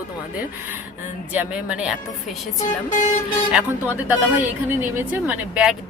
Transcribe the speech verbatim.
তোমাদের জ্যামে মানে এত ফেসে ছিলাম। এখন তোমাদের দাদাভাই এখানে নেমেছে, মানে ব্যাট